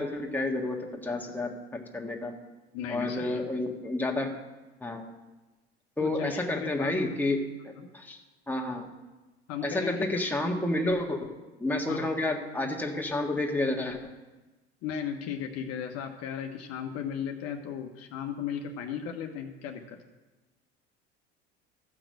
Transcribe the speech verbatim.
फिर क्या ही जरूरत है पचास हजार खर्च करने का। और ज़्यादा हाँ तो ऐसा करते हैं भाई कि हाँ हाँ ऐसा करते हैं कि शाम को मिलो। मैं सोच रहा हूँ कि यार आज ही चल के शाम को देख लिया जाए। नहीं नहीं ठीक है ठीक है, जैसा आप कह रहे हैं कि शाम को मिल लेते हैं तो शाम को मिल के फाइनल कर लेते हैं, क्या दिक्कत है।